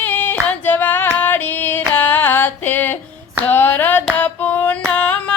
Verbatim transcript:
અંજવાળી રાતે શરદ પૂનમ